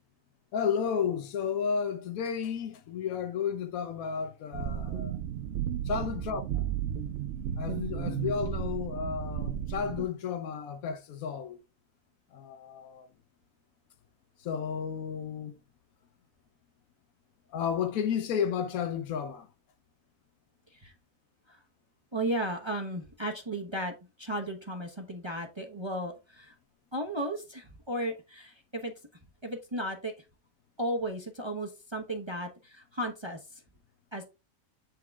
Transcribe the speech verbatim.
Hello. So uh, today we are going to talk about uh, childhood trauma. As we, as we all know, uh, childhood trauma affects us all. Um so, uh, what can you say about childhood trauma? Well, yeah, um, actually, that childhood trauma is something that it will almost, or if it's if it's not, it always it's almost something that haunts us as